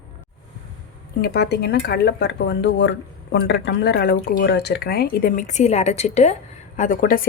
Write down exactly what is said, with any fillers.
இங்கே பார்த்தீங்கன்னா கடலைப்பருப்பு வந்து ஒரு ஒன்றரை டம்ளர் அளவுக்கு ஊற வச்சுருக்கிறேன். இதை மிக்சியில் அரைச்சிட்டு அது கூட